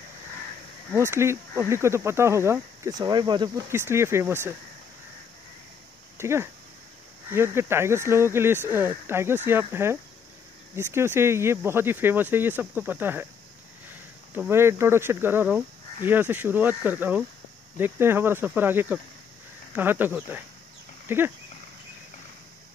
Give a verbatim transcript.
Mostly public को तो पता होगा कि सवाई माधोपुर किस लिए फेमस है, ठीक है। ये उनके टाइगर्स लोगों के लिए टाइगर्स यहाँ पे है, जिसके से ये बहुत ही फेमस है, ये सबको पता है। तो मैं इंट्रोडक्शन करा रहा हूँ, यहाँ से शुरुआत करता हूँ, देखते हैं हमारा सफ़र आगे कब कहाँ तक होता है, ठीक है।